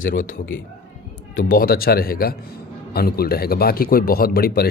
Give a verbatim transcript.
ज़रूरत होगी तो बहुत अच्छा रहेगा, अनुकूल रहेगा। बाकी कोई बहुत बड़ी परेशानी